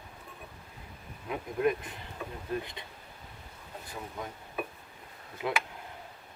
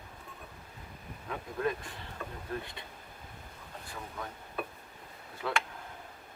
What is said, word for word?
Oh, look at it, it'll boost at some point. Let's look.